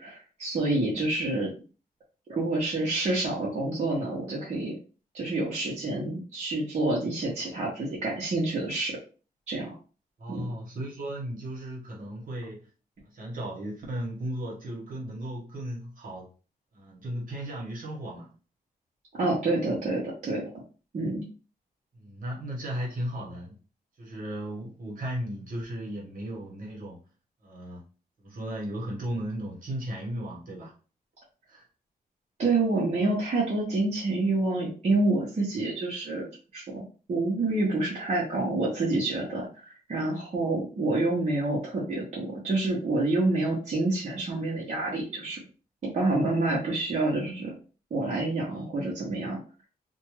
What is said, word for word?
所以就是如果是事少的工作呢，我就可以就是有时间去做一些其他自己感兴趣的事，这样。嗯。哦，所以说你就是可能会呃想找一份工作，就是更能够更好，嗯、这个偏向于生活嘛。啊，对的对的对的，嗯。嗯，那那这还挺好的，就是我我看你就是也没有那种呃怎么说呢，有很重的那种金钱欲望，对吧？对，我没有太多金钱欲望，因为我自己就是怎么说，我物欲不是太高，我自己觉得。然后我又没有特别多，就是我又没有金钱上面的压力，就是我爸爸妈妈也不需要，就是我来养或者怎么样。